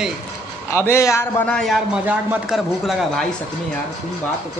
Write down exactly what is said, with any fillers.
अबे यार बना यार, मजाक मत कर, भूख लगा भाई सच में यार, तुम बात तो